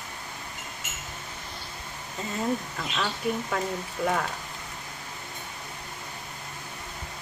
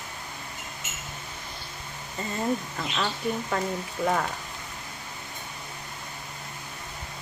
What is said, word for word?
and ang aking panimpla.